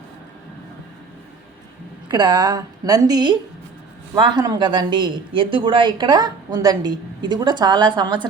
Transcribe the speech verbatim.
ఇక్కడ నంది వాహనం కదండి, ఎద్దు కూడా ఇక్కడ ఉందండి. ఇది కూడా చాలా సంవత్సరం